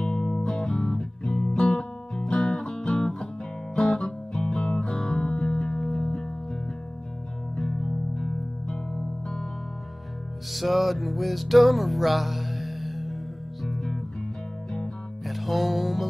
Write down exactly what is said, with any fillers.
Sudden wisdom arrives at home